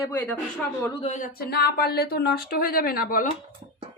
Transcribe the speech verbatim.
এই দেখো সব হলুদ হয়ে যাচ্ছে, না পারলে তো নষ্ট হয়ে যাবে না বলো।